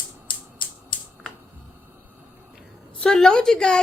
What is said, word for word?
So, love you guys.